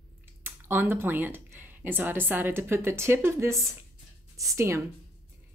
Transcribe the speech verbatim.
on the plant. And so I decided to put the tip of this stem